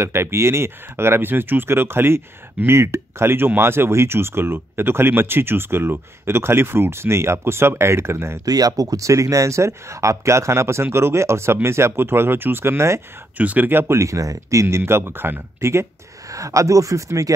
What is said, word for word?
Type की, ये नहीं अगर आप इसमें चूज करो खाली मीट, खाली जो मांस है वही चूज कर लो, या तो खाली मच्छी चूज कर लो, या तो खाली फ्रूट्स, नहीं आपको सब ऐड करना है। तो ये आपको खुद से लिखना है आंसर, आप क्या खाना पसंद करोगे और सब में से आपको थोड़ा थोड़ा चूज करना है, चूज करके आपको लिखना है तीन दिन का आपका खाना, ठीक है। अब देखो फिफ्थ में क्या